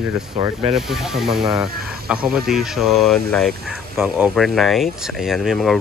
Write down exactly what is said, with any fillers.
resort. Meron po siya sa mga accommodation like pang overnight. Ayan, may mga